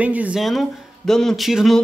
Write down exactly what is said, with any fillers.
Bem dizendo, dando um tiro no